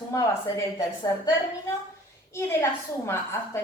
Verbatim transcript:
suma va a ser el tercer término, y de la suma hasta el